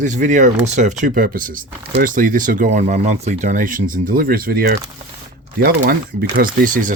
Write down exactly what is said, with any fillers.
This video will serve two purposes. Firstly, this will go on my monthly donations and deliveries video. The other one, because this is a